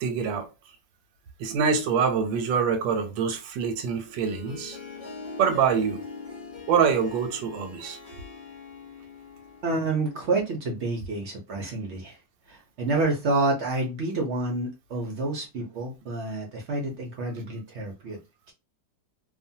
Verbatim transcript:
dig it out. It's nice to have a visual record of those fleeting feelings. What about you? What are your go to hobbies? I'm quite into baking, surprisingly. I never thought I'd be the one of those people, but I find it incredibly therapeutic.